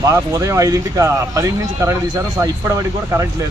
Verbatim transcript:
మాకు ఉదయం ఐదింటికి పదింటి నుంచి కరెంట్ తీశారు. ఇప్పటి వరకు కూడా కరెంట్ లేదు.